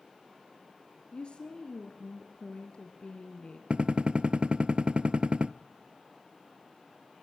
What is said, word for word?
You say you are on the point of being late.